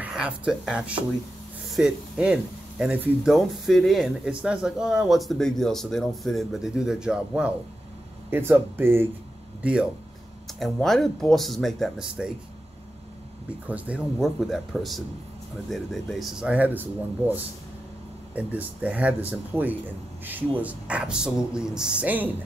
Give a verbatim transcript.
have to actually fit in. And if you don't fit in, it's not like, oh, what's the big deal? So they don't fit in, but they do their job well. It's a big deal. And why do bosses make that mistake? Because they don't work with that person on a day-to-day basis. I had this with one boss, and this they had this employee, and she was absolutely insane.